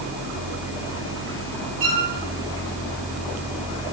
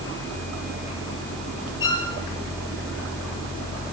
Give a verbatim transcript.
(no speech)